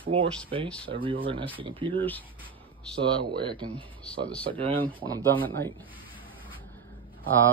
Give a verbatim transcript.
floor space. I reorganized the computers so that way I can slide the sucker in when I'm done at night. Uh,